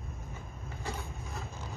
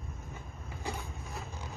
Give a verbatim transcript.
(no speech)